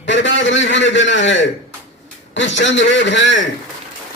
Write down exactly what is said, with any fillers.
बर्बाद नहीं होने देना है। कुछ चंद लोग हैं